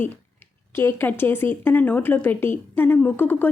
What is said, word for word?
cake cut చేసి తన నోట్లో పెట్టి తన ముక్కుకు